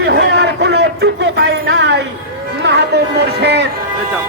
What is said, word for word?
হওয়ার কোনো যোগ্যতাই নাই। মাহবুব মুর্শিদ